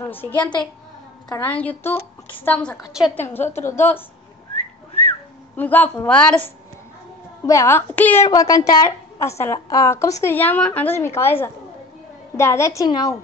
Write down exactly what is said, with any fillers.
Lo siguiente, canal en YouTube. Aquí estamos a cachete nosotros dos. Muy guapos, Vars. Voy a Clear, voy a cantar hasta la... Uh, ¿Cómo es que se llama? Andas en mi cabeza. The Dead Thing Now.